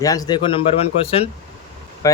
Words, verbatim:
ध्यान से देखो नंबर वन क्वेश्चन।